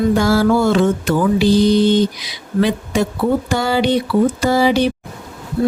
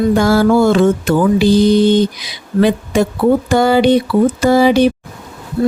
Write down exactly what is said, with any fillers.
தானொரு தோண்டி மெத்த கூத்தாடி கூத்தாடி